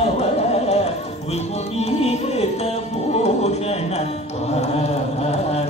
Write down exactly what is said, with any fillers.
विमुनीकृत Bhushan